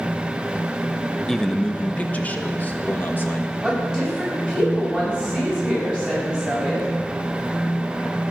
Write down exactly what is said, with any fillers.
Even the moving picture shows go outside. What different people one sees here, said Miss Elliot.